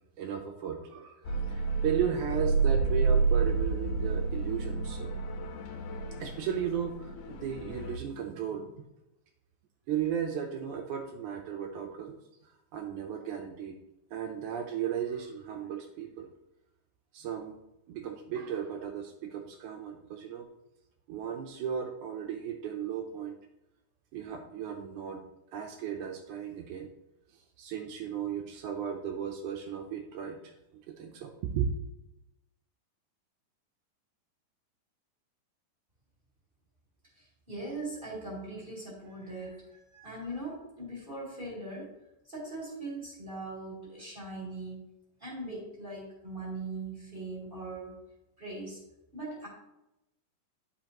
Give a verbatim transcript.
enough effort. Failure has that way of uh, removing the illusions, especially you know the illusion control. You realize that you know efforts matter, but outcomes are never guaranteed, and that realization humbles people. Some becomes bitter, but others becomes calmer because you know once you are already hit a low point, you have you are not as scared as trying again, since you know you survived the worst version of it, right? Do you think so? Yes, I completely support that. And you know, before failure, success feels loud, shiny, and big like money, fame, or praise. But